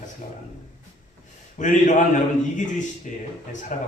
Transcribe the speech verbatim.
우리는 이러한 여러분 이기주의 시대에 살아가고